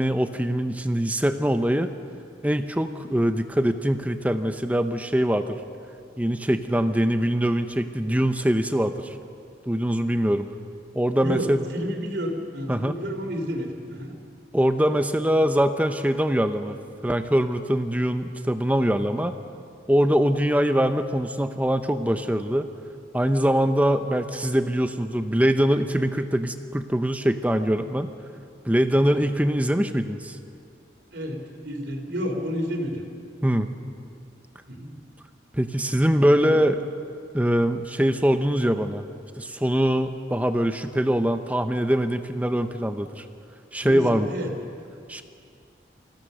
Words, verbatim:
o filmin içinde hissetme olayı en çok e, dikkat ettiğim kriter. Mesela bu şey vardır. Yeni çekilen Denis Villeneuve'in çektiği Dune serisi vardır. Duydunuz mu bilmiyorum. Orada mesela filmi biliyorum. Onu izlemedim. Orada mesela zaten şeyden uyarlama. Frank Herbert'ın Dune kitabına uyarlama. Orada o dünyayı verme konusunda falan çok başarılı. Aynı zamanda belki siz de biliyorsunuzdur. Blade Runner iki bin kırk dokuzu çekti aynı yönetmen. Blade Runner'ın ilk filmini izlemiş miydiniz? Evet, izledim. Yok, onu izlemedim. Hmm. Peki sizin böyle e, şey sordunuz ya bana, işte sonu daha böyle şüpheli olan, tahmin edemediğim filmler ön plandadır. Şey var mı? Evet.